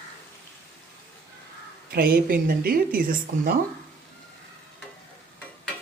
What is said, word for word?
Fry అయిపోయిందండి, తీసేసుకుందాం.